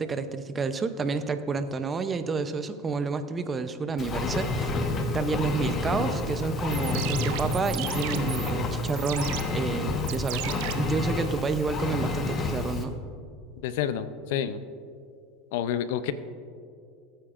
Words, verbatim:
de característica del sur. También está el curanto en olla y todo eso. Eso es como lo más típico del sur, a mi parecer. También los milcaos, que son como hechos de papa y tienen eh, chicharrón, eh, ya sabes. Yo sé que en tu país igual comen bastante chicharrón, ¿no? De cerdo, sí. ¿O, o qué?